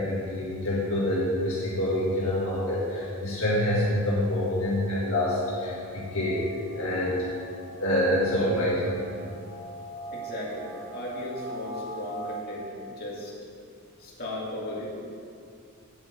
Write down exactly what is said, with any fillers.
Related to the linguistic origin of that, this trend has become prominent in the last decade, and uh, that's all right. Exactly. Audience want strong content, just star power.